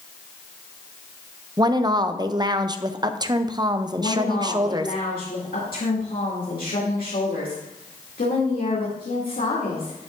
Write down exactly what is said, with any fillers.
One and all, they lounged with upturned palms and One shrugging and all, shoulders. They lounged with upturned palms and shrugging shoulders, filling the air with quien sabes,